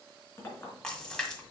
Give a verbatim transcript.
(no speech)